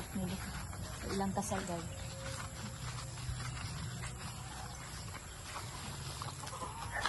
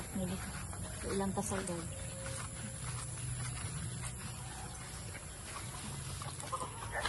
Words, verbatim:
Ilang pasagad.